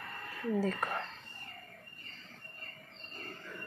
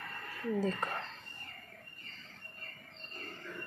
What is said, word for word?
देखो